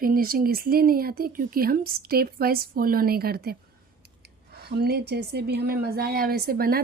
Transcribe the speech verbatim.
Finishing इसलिए नहीं आती क्योंकि हम स्टेप वाइज फॉलो नहीं करते। हमने जैसे भी हमें मज़ा आया वैसे बना